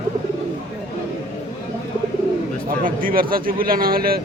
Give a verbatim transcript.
আপনার দুই বার চাচ্ছি বলে, না হলে